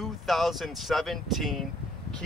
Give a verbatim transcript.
two thousand seventeen